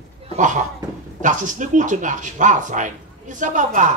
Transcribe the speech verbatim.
Haha, das ist eine gute Nachricht. Wahr sein. Ist aber wahr.